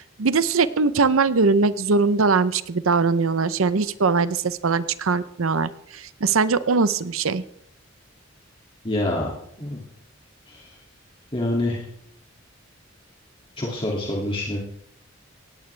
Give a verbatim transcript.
Bir de sürekli mükemmel görünmek zorundalarmış gibi davranıyorlar. Yani hiçbir olayda ses falan çıkartmıyorlar. Ya sence o nasıl bir şey? Ya yani çok soru sordu şimdi.